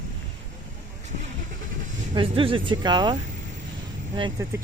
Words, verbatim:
Ось дуже цікаво. Знаєте, такі